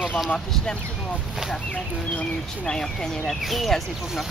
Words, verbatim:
És nem tudom, a vizet megőrülni, csinálja a kenyeret. Éhezni fognak